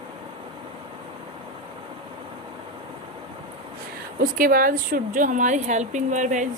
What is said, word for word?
उसके बाद शुड जो हमारी हेल्पिंग वर्ब है